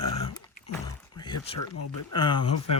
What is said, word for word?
Uh, my hips hurt a little bit. Uh, hopefully